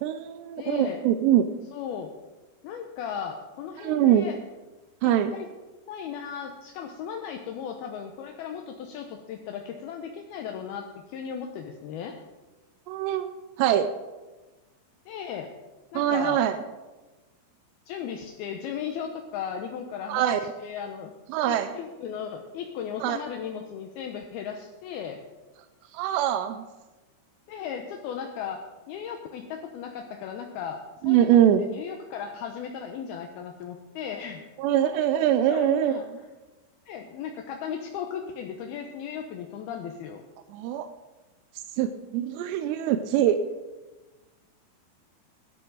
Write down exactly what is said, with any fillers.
うんで、うん。そう、なんか、この辺うん。で一はい。回行きたいな、しかも住まないともう多分これからもっと年を取っていったら決断できないだろうなって急に思ってですね。はい。で、なんはいはか、い。準備して、住民票とか日本から発はい。して、あの、キはい。ャンプのいっこに収はい。まる荷物に全部減らして、はあ。で、ちょっとなんか、ニューヨーク行ったことなかったから、なんか、そういう感じでニューうんヨークから始めたらいいんじゃないかなって思って、うん。うんうんうんうんうん。で、なんか片道航空券でとりあえずニューヨークに飛んだんですよ。お、すっごい勇気。